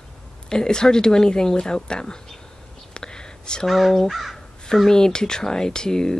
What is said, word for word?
it's hard to do anything without them. So for me to try to